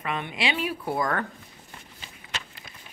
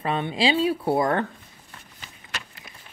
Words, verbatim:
from EmuCore.